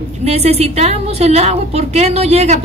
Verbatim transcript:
Necesitamos el agua, ¿por qué no llega?